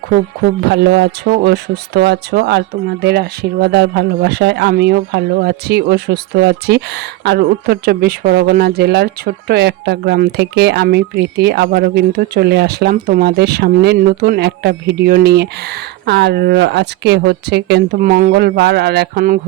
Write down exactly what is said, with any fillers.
খুব খুব ভালো আছো ও সুস্থ আছো, আর তোমাদের আশীর্বাদ আর ভালোবাসায় আমিও ভালো আছি ও সুস্থ আছি। আর উত্তর চব্বিশ পরগনা জেলার ছোট্ট একটা গ্রাম থেকে আমি প্রীতি আবারও কিন্তু চলে আসলাম তোমাদের সামনে নতুন একটা ভিডিও নিয়ে। আর আজকে হচ্ছে কিন্তু মঙ্গলবার, আর এখন